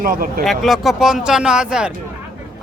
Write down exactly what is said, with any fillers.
এক লক্ষ পঞ্চান্ন হাজার।